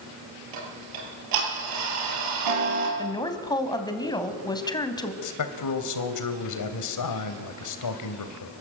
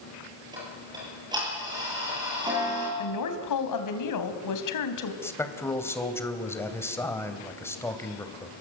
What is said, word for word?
The north pole of the needle was turned to... Spectral soldier was at his side like a stalking reproach.